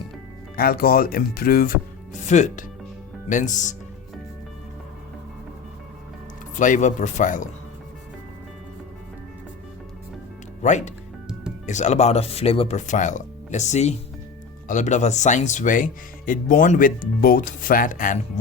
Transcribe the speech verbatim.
alcohol improve food means flavor profile, right? It's all about a flavor profile. Let's see a little bit of a science way. It bond with both fat and